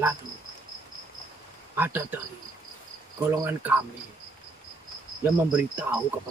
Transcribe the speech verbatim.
Lalu ada dari golongan kami yang memberitahu kepada